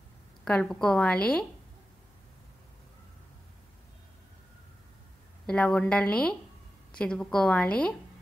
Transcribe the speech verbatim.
కలుపుకోవాలి. ఇలా ఉండల్ని చిదుపుకోవాలి.